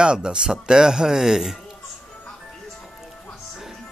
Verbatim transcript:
Essa terra é